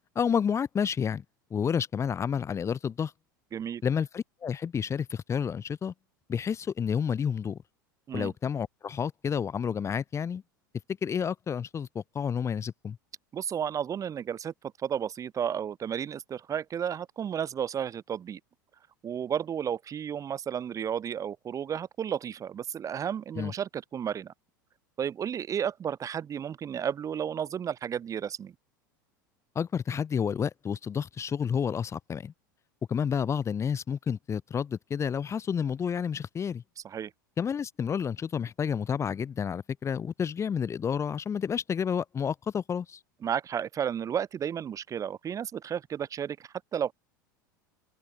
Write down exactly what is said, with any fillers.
أو مجموعات مشي يعني وورش كمان عمل عن إدارة الضغط. جميل. لما الفريق بقى يحب يشارك في اختيار الأنشطة بيحسوا إن هم ليهم دور. ولو إمم. اجتمعوا اقتراحات كده وعملوا جماعات يعني، تفتكر إيه أكتر أنشطة تتوقعوا إن هم يناسبكم؟ بُص، هو أنا أظن إن جلسات فضفضة بسيطة أو تمارين استرخاء كده هتكون مناسبة وسهلة التطبيق، وبرضه لو في يوم مثلًا رياضي أو خروجة هتكون لطيفة، بس الأهم إن إمم. المشاركة تكون مرنة. طيب قُل لي إيه أكبر تحدي ممكن نقابله لو نظمنا الحاجات دي رسمي؟ أكبر تحدي هو الوقت وسط ضغط الشغل هو الأصعب كمان. وكمان بقى بعض الناس ممكن تتردد كده لو حسوا إن الموضوع يعني مش اختياري. صحيح. كمان استمرار الأنشطة محتاجة متابعة جدًا على فكرة وتشجيع من الإدارة عشان ما تبقاش تجربة وق مؤقتة وخلاص. معاك حق فعلًا الوقت دايمًا مشكلة، وفي ناس بتخاف كده تشارك حتى لو